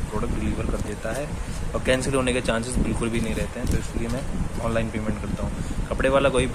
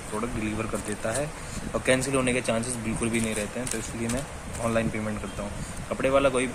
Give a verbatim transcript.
Product deliver कर देता है और कैंसिल होने के चांसेस बिल्कुल भी नहीं रहते हैं, तो इसलिए मैं ऑनलाइन पेमेंट करता हूँ। कपड़े वाला कोई